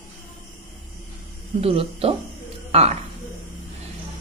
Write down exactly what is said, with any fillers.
দূরত্ব আর।